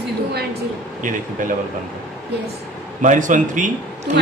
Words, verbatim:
To and zero. ये देखिए पहला वाला बन रहा है। Yes minus one three